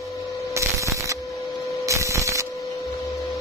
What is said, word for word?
(no speech)